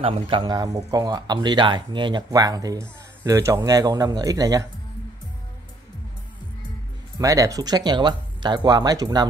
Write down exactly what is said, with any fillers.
là mình cần một con âm ly đài nghe nhạc vàng thì lựa chọn nghe con năm X này nha. Máy đẹp xuất sắc nha các bác, trải qua mấy chục năm